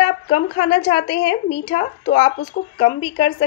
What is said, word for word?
आप कम खाना चाहते हैं मीठा तो आप उसको कम भी कर सकते हैं।